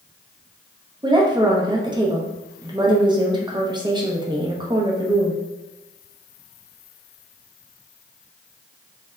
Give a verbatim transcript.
We left Veronica at the table, and Mother resumed her conversation with me in a corner of the room.